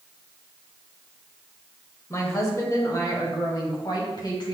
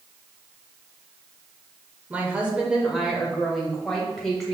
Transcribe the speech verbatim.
My husband and I are growing quite patriotic